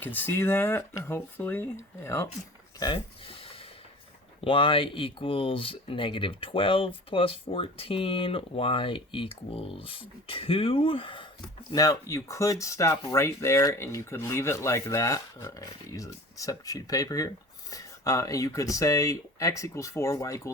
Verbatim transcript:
can see that, hopefully. Yep, okay. Y equals negative twelve plus fourteen. Y equals two. Now, you could stop right there, and you could leave it like that. Uh, I have to use a separate sheet of paper here. Uh, and you could say x equals four, y equals